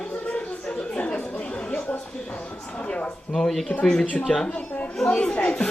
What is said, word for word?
Ну, які твої відчуття?